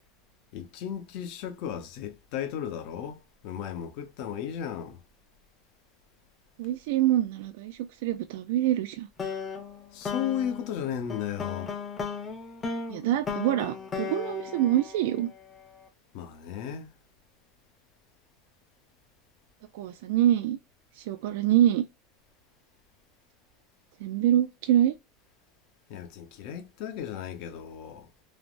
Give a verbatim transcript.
一日一食は絶対取るだろう。うまいもん食った方がいいじゃん。美味しいもんなら外食すれば食べれるじゃん。そういうことじゃねえんだよ。いやだってほら、ここのお店も美味しいよ。まあね。タコワサに塩辛にせんべろ嫌い？いや別に嫌いってわけじゃないけど、